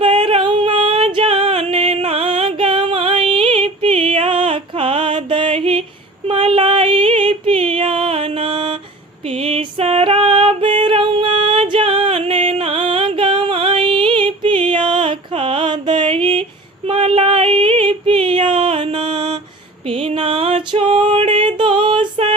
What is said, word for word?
करौआ जान ना गवाई पिया खा दही मलाई पिया ना पी शराब रौआ जान ना गवाई पिया खा दही मलाई पिया ना पीना छोड़ दो।